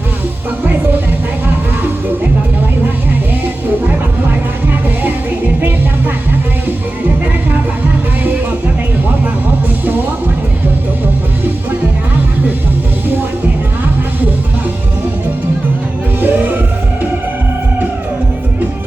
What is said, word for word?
บังไฟสู้แต่สายข้าอยู่แต่กับไว้พายาแดงอยู่ท้ายบังไว้พายาแดงไม่ได้เพชรดำบ้านทางไงจะแพ้ชาวบ้านทางไงบอกจะได้หัวมาหัวคนโตมันได้คนโตลงมาวันนี้นะถูกต้องหัวแค่นะถูกต้อง